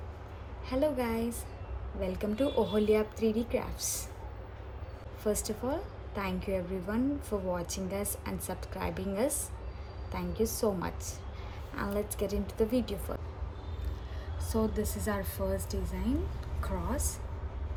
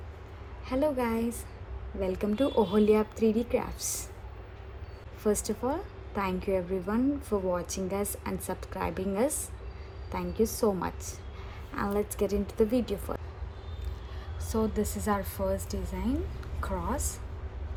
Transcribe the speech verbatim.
Hello guys, welcome to Oholyap three D Crafts. First of all, thank you everyone for watching us and subscribing us. Thank you so much. And let's get into the video first. So this is our first design, cross.